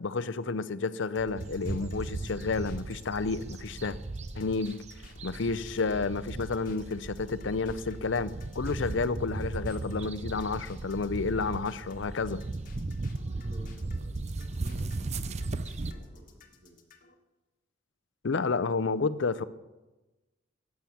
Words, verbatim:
باخش اشوف المسجات شغاله، الايموجيز شغاله، مفيش تعليق، مفيش تهنيج، مفيش مفيش مثلا في الشتات التانية نفس الكلام، كله شغال وكل حاجه شغاله. طب لما بيزيد عن عشرة، طب لما بيقل عن عشرة، وهكذا. لا لا هو موجود في